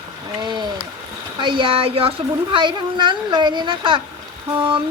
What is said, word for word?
นี่พยายอดสมุนไพรทั้งนั้นเลยนี่นะคะหอม